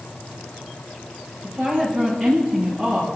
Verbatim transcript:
If I had thrown anything at all,